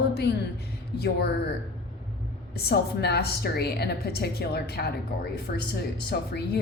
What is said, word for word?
developing your self-mastery in a particular category. For so, so for you,